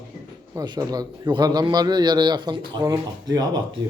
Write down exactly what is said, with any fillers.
Maşallah. Yukarıdan mı arıyor, yere yakın konum? Atlıyor abi, atlıyor.